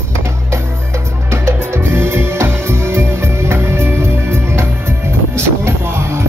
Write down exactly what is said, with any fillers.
So far.